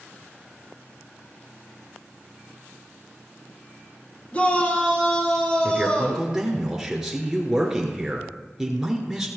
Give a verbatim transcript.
If your Uncle Daniel should see you working here, he might miss